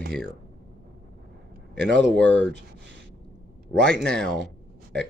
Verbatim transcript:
here. In other words, right now, at